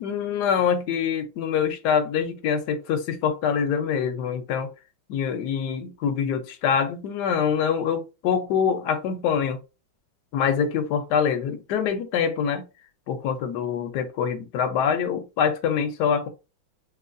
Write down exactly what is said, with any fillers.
Não, aqui no meu estado, desde criança, sempre torci Fortaleza mesmo. Então, em, em clubes de outro estado, não, não, eu pouco acompanho. Mas aqui o Fortaleza, também do tempo, né? Por conta do tempo corrido do trabalho, eu praticamente só acompanho.